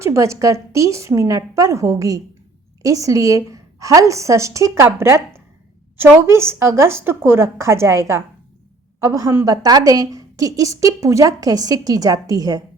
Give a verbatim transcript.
पाँच बजकर तीस मिनट पर होगी। इसलिए हल षष्ठी का व्रत चौबीस अगस्त को रखा जाएगा। अब हम बता दें कि इसकी पूजा कैसे की जाती है।